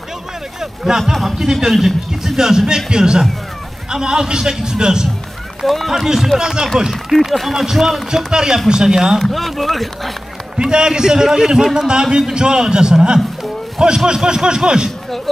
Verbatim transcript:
Gel bu yana gel. Ya tamam gidip dönecekmiş. Gitsin dönsün bekliyoruz ha. Ama alkışla gitsin dönsün. Hadi Yusuf biraz daha koş. Ama çuval çok dar yapmışlar ya. Bir dahaki sefer o uniformdan daha büyük bir çuval alacağız sana ha. Koş koş koş koş koş.